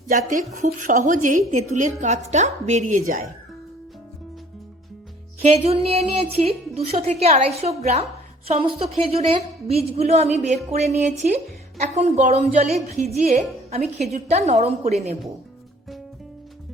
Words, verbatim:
যাতে খুব সহজেই তেঁতুলের কাঁচটা বেরিয়ে যায়। খেজুর নিয়ে নিয়েছি দুশো থেকে আড়াইশো গ্রাম। সমস্ত খেজুরের বীজগুলো আমি বের করে নিয়েছি। এখন গরম জলে ভিজিয়ে আমি খেজুরটা নরম করে নেব।